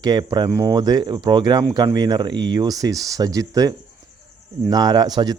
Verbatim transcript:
K Pramod, programme convener U C Sajith, Nara Sajith